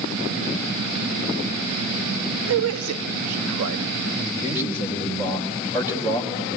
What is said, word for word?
Who is it? She cried. Maybe she was a little raw, or too raw.